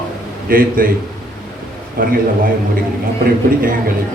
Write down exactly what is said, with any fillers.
ஜெயத்தை பாருங்கள், இல்லை வாயை முடிக்கிறீங்க, அப்புறம் எப்படி ஜெயம் கிடைக்கும்?